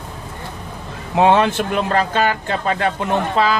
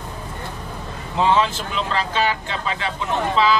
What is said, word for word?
Mohon sebelum berangkat kepada penumpang